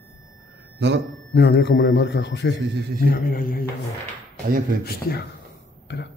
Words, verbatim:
Nada. Mira, mira cómo le marca José. Sí, sí, sí. Mira, sí. mira, ahí, ahí, ahí. Ahí al frente. Hostia. Espera.